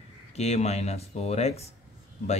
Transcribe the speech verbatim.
के minus four x by